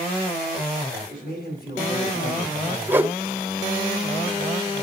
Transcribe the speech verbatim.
It made him feel very